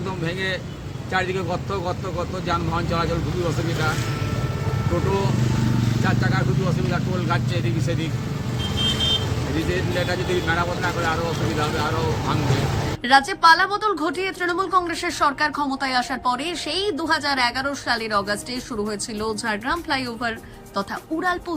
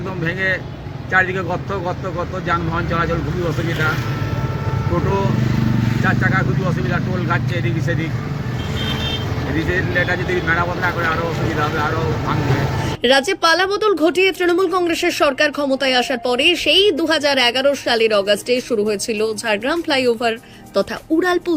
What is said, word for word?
একদম ভেঙে চারিদিকে গর্ত গর্ত গর্ত, যানবাহন চলাচল খুবই অসুবিধা। টোটো চার চাকা খুবই অসুবিধা, টোল ঘাটছে এদিক সেদিক। রিজেন্টটা যদি মেরামত না করে আরও অসুবিধা হবে, আরও ভাঙবে। রাজ্যে পালাবদল ঘটিয়ে তৃণমূল কংগ্রেসের সরকার ক্ষমতায় আসার পরে সেই দু হাজার এগারো সালের অগাস্টে শুরু হয়েছিল ঝাড়গ্রাম ফ্লাইওভার তথা উড়ালপুল